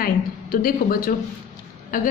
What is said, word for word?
Nine. तो देखो बच्चों,